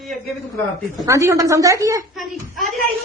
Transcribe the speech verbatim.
ਅੱਗੇ ਵੀ ਤੂੰ ਖਰਾਬਤੀ ਸੀ। ਹਾਂਜੀ ਹੁਣ ਤੈਨੂੰ ਸਮਝ ਆਇਆ ਕੀ ਹੈ? ਹਾਂਜੀ ਅੱਜ